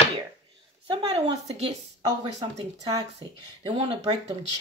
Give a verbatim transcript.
here. Somebody wants to get over something toxic. They want to break them